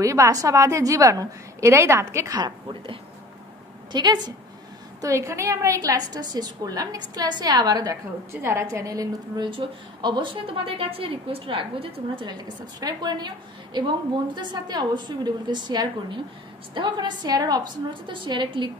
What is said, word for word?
এই বাসা বাঁধে জীবাণু, এরাই দাঁতকে খারাপ করে দেয়। ঠিক আছে, তো এখানেই আমরা এই ক্লাসটা শেষ করলাম। নেক্সট ক্লাসে আবারও দেখা হচ্ছে। যারা চ্যানেলে নতুন রয়েছে অবশ্যই তোমাদের কাছে রিকোয়েস্ট রাখবো যে তোমরা চ্যানেলটাকে সাবস্ক্রাইব করে নিও এবং বন্ধুদের সাথে অবশ্যই ভিডিওগুলোকে শেয়ার করে নিও। দেখো ওখানে শেয়ারের অপশন রয়েছে, তো শেয়ারে ক্লিক